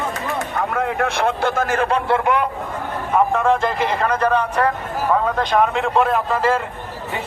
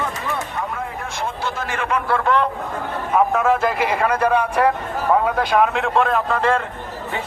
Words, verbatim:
আমরা এটা সত্যতা নিরূপণ করব। আপনারা এখানে যারা আছেন, বাংলাদেশ আর্মির উপরে আপনাদের